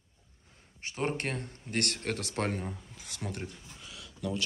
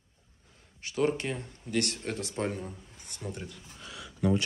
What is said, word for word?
шторки. Здесь эта спальня смотрит на участок.